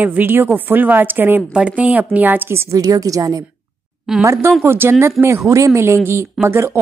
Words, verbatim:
Video को full watch करें। बढ़ते हैं अपनी आज की इस वीडियो की जानिब। मर्दों को जन्नत में हूरें मिलेंगी मगर